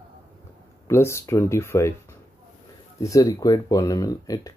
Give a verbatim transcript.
plus twenty-five. This is a required polynomial. It